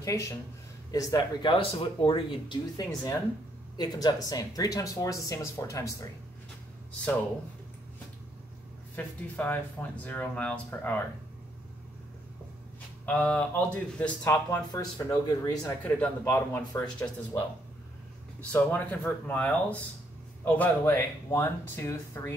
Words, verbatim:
multiplication is that regardless of what order you do things in, it comes out the same. three times four is the same as four times three. So, fifty-five point zero miles per hour. Uh, I'll do this top one first for no good reason. I could have done the bottom one first just as well. So I want to convert miles. Oh, by the way, one, two, three.